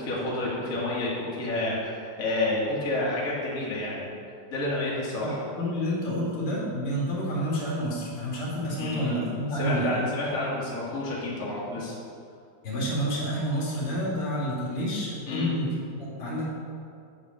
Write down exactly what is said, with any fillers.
فيها خضرة، يكون فيها مَيّة، يكون فيها آآ يكون فيها حاجات جميلة يعني، ده اللي أنا ميّال ليه هو الصراحة. كل اللي أنت قُلته ده بينطبق على ممشى أهل مصر، أنا مش عارف أنت سمعته والّا لأ، إمم، ده سمعت ع ال سمعت عنه بس ما رُحتوش أكيد طبعًا لسه. يا باشا ممشى أهل مصر ده، ده على الكورنيش، كل إمم. الأوتيلات عندك